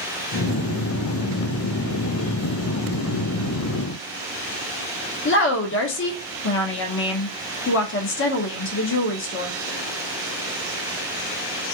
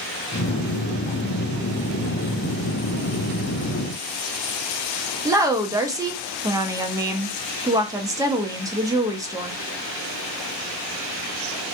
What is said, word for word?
"Hello, Darcy," went on a young man, who walked unsteadily into the jewelry store.